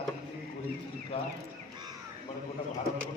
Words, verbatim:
পরিচিকা মানে গোটা ভারত